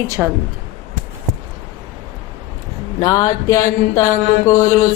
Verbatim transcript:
छंद नात्यंतं कुरु